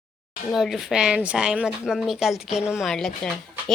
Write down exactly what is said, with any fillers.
ನೋಡ್ರಿ ಫ್ರೆಂಡ್ಸ್, ಸಾಯಿ ಮತ್ತು ಮಮ್ಮಿ ಕಲ್ತ್ಕೇನು ಮಾಡ್ಲತ್ತಾಳ.